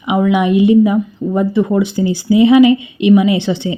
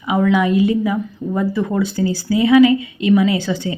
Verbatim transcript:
ಅವಳನ್ನ ಇಲ್ಲಿಂದ ಒದ್ದು ಓಡಿಸ್ತೀನಿ. ಸ್ನೇಹನೇ ಈ ಮನೆ ಸೊಸೆ.